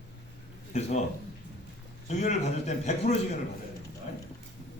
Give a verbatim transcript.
그래서 증여를 받을 땐 백 퍼센트 증여를 받아야 됩니다.